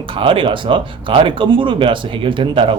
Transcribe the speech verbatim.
가을에 가서 가을에 끝무렵에 가서 해결된다라고